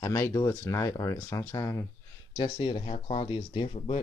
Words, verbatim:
I may do it tonight or sometime. Just see the hair quality is different, but